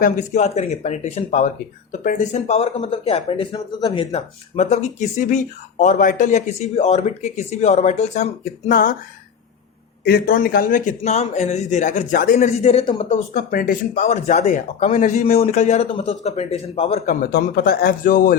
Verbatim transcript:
पे हम किसकी बात करेंगे, पेनिट्रेशन पावर की। तो पेनिट्रेशन पावर का मतलब क्या है, पेनिट्रेशन मतलब भेदना, मतलब कि किसी भी ऑर्बिटल या किसी भी ऑर्बिट के किसी भी ऑर्बिटल से हम कितना इलेक्ट्रॉन निकालने में कितना हम एनर्जी दे रहे हैं। अगर ज़्यादा एनर्जी दे रहे हैं तो मतलब उसका पेनिट्रेशन पावर ज़्यादा है, और कम एनर्जी में वो निकल जा रहा है तो मतलब उसका पेनिट्रेशन पावर कम है। तो हमें पता है एफ जो वो